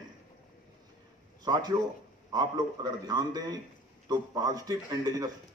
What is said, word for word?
साथियों, आप लोग अगर ध्यान दें तो पॉजिटिव इंडिजिनस